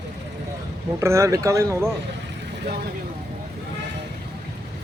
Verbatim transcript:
Motorcycle ਡਿੱਕਾ ਤਾਂ ਨਹੀਂ ਆਉਂਦਾ।